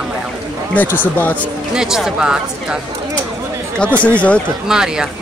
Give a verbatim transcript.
Neće se baciti. Neće se baciti, tako. Kako se vi zovete? Marija.